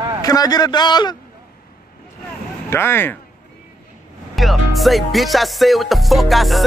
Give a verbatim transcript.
Can I get a dollar? Damn. Say, bitch, I say what the fuck I say.